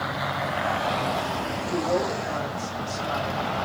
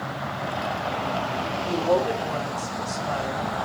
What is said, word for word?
You